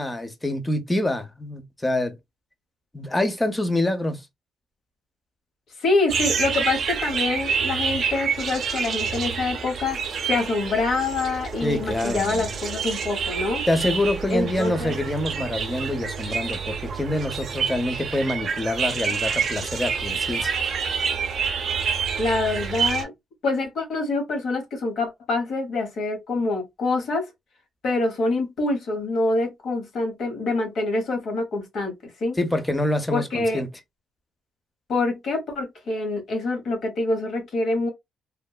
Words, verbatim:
este, intuitiva. O sea, ahí están sus milagros. Sí, sí, lo que pasa es que también la gente, tú sabes que la gente en esa época se asombraba y sí, maquillaba claro. las cosas un poco, ¿no? Te aseguro que hoy en día nos seguiríamos maravillando y asombrando, porque ¿quién de nosotros realmente puede manipular la realidad a placer y a conciencia? La verdad, pues he conocido personas que son capaces de hacer como cosas, pero son impulsos, no de constante, de mantener eso de forma constante, ¿sí? Sí, porque no lo hacemos porque, consciente. ¿Por qué? Porque eso, lo que te digo, eso requiere